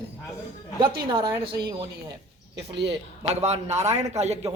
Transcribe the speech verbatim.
गति नारायण से ही होनी है। इसलिए भगवान नारायण का यज्ञ